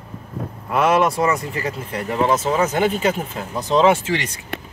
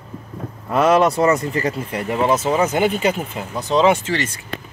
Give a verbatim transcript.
ها لا سورانس فين كتنفع دابا؟ لا سورانس هنا فين كتنفع، لا سورانس توريسك.